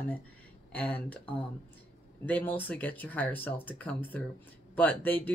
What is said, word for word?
planet, and um, they mostly get your higher self to come through. But they do